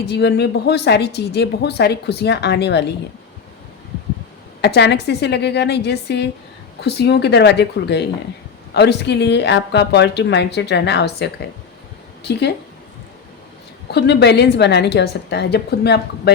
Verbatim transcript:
जीवन में बहुत सारी चीज़ें, बहुत सारी खुशियाँ आने वाली है। अचानक से इसे लगेगा नहीं जैसे खुशियों के दरवाजे खुल गए हैं, और इसके लिए आपका पॉजिटिव माइंडसेट रहना आवश्यक है। ठीक है, खुद में बैलेंस बनाने की आवश्यकता है। जब खुद में आप